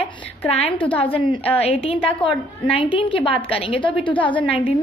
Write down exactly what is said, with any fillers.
crime two thousand eighteen तक, और nineteen की बात करेंगे तो अभी टू थाउजेंड नाइनटीन